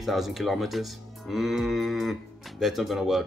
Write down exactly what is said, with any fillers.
thousand kilometers. Mm, that's not gonna work.